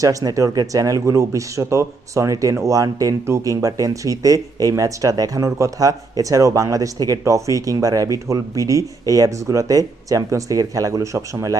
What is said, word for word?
Stars নেটওয়ার্কের চ্যানেলগুলো বিশেষত Sony ten one ten two কিংবা টেন থ্রিতে এই ম্যাচটা দেখানোর কথা। এছাড়াও বাংলাদেশ থেকে টফি কিংবা র্যাবিট হোল বিডি এই অ্যাপসগুলোতে চ্যাম্পিয়ন্স লিগের খেলাগুলো সবসময়